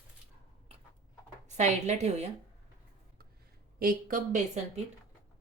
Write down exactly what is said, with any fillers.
साईडला ठेवूया. एक कप बेसन पीठ,